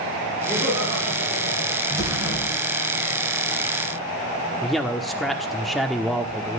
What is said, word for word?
A yellow, scratched and shabby wallpaper